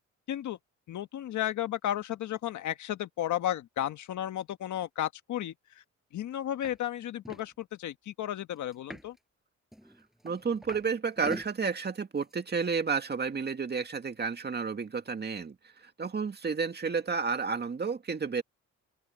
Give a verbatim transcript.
কিন্তু নতুন জায়গা বা কারো সাথে যখন একসাথে পড়া বা গান শোনার মতো কোনো কাজ করি, ভিন্নভাবে এটা আমি যদি প্রকাশ করতে চাই, কি করা যেতে পারে বলুন তো? নতুন পরিবেশ বা কারোর সাথে একসাথে পড়তে চাইলে বা সবাই মিলে যদি একসাথে গান শোনার অভিজ্ঞতা নেন, তখন সৃজনশীলতা আর আনন্দ কিন্তু বেড়ে